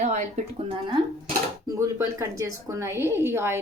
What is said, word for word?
oil పెట్టుకున్నాను, ఉల్లిపాయలు cut చేసుకున్నాయి ఈ ఆయిల్